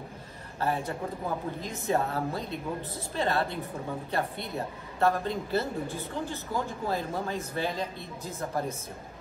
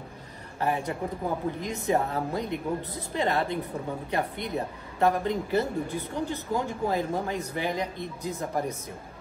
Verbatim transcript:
De acordo com a polícia, a mãe ligou desesperada, informando que a filha estava brincando de esconde-esconde com a irmã mais velha e desapareceu.